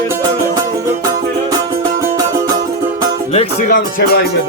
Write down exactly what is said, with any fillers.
Lexigan Çevay